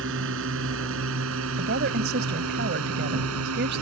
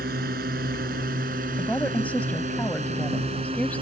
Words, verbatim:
The brother and sister cowered together, scarcely